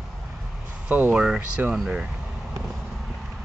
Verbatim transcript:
four cylinder.